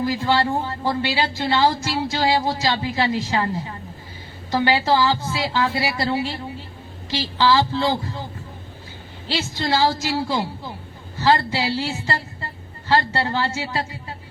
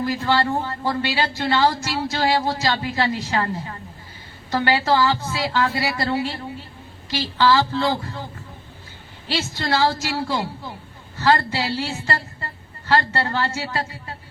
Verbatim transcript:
उम्मीदवार हूँ और मेरा चुनाव चिन्ह जो है वो चाबी का निशान है। तो मैं तो आपसे आग्रह करूंगी कि आप लोग इस चुनाव चिन्ह को हर दहलीज तक, हर दरवाजे तक